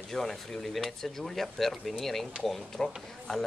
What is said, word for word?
Regione Friuli Venezia Giulia per venire incontro alla